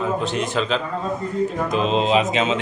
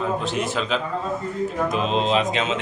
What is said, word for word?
খুশি সরকার। তো আজকে আমাদের